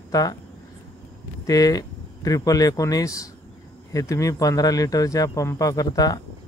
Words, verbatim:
ते ट्रिपल एकोणीस हे तुम्ही पंधरा लिटरच्या पंपाकरता